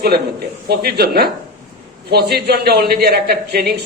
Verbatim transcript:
স্কুলের মধ্যে ফসির জন্য ফসির জন্য অলরেডি আর একটা ট্রেনিং